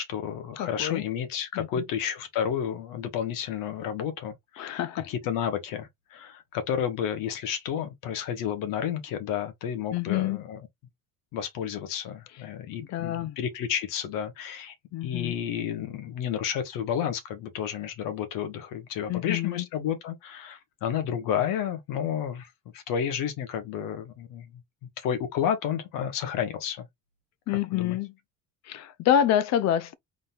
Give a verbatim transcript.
что хорошо Какой? иметь Мгм. какую-то еще вторую дополнительную работу, какие-то навыки, которые бы, если что, происходило бы на рынке, да, ты мог бы, Мгм. э, воспользоваться, э, и, м, Да. переключиться, да. Мгм. И, м, не нарушать свой баланс как бы тоже между работой и отдыхом. У тебя по-прежнему Мгм. есть работа, она другая, но в в твоей жизни как бы, м, твой уклад, он, э, сохранился. Как вы думаете? Мгм. Да, да, согласна.